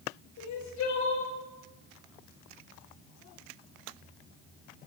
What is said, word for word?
(no speech)